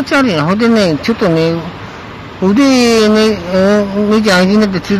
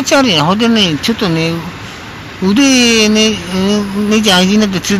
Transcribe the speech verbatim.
チャリほんでね、ちょっとね、腕ね、ねじゃあじになってつ